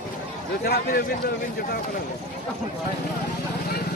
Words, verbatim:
Lu cerap video video video tahu kan?